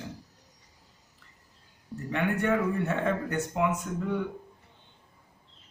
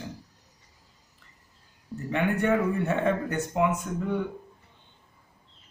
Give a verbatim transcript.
The manager will have responsible